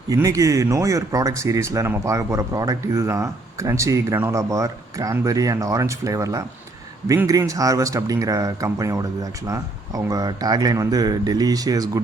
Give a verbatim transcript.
இன்றைக்கி no your product சீரீஸில் நம்ம பார்க்க போகிற ப்ராடக்ட் இது தான். Crunchy granola bar cranberry and orange ஃப்ளேவரில் wing Green's harvest அப்படிங்கிற கம்பெனியோடது. ஆக்சுவலாக அவங்க டேக்லைன் வந்து டெலிஷியஸ் குட்